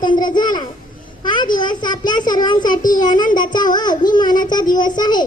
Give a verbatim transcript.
स्वातंत्र्य झाला. हा दिवस आपल्या सर्वांसाठी आनंदाचा व अभिमानाचा दिवस आहे.